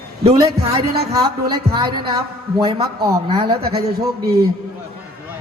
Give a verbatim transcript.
ดูเลขท้ายด้วยนะครับดูเลขท้ายด้วยนะครับหวยมักออกนะแล้วแต่ใครจะโชคดี